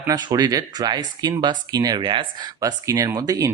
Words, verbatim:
আপনার শরীরে dry skin বা স্কিনের র্যাশ বা স্কিনের মধ্যে